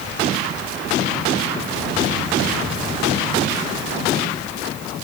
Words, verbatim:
(no speech)